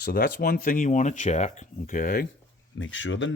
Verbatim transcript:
So that's one thing you want to check, okay? Make sure the